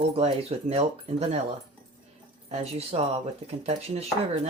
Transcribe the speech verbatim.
glaze with milk and vanilla. As you saw with the confectioner's sugar, and